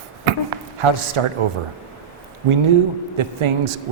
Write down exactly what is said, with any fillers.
How to start over. We knew that things